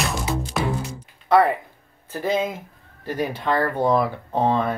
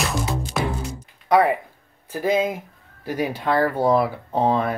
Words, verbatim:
Alright, today did the entire vlog on